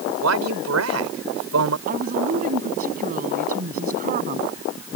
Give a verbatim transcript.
Why do you brag? FOMO. I was alluding particularly to Missus Carbo.